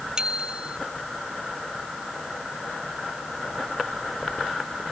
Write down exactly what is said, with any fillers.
(no speech)